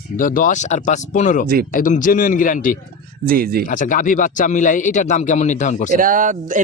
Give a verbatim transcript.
দশ আর পাঁচ পনেরো, জি একদম জেনুইন গ্যারান্টি। জি জি আচ্ছা, গাভী বাচ্চা মিলাই এটার দাম কেমন নির্ধারণ করছে? এটা